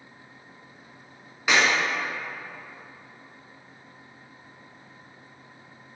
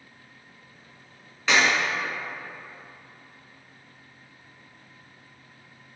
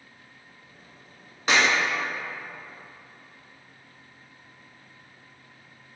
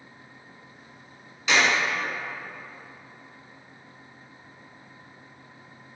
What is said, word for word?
(no speech)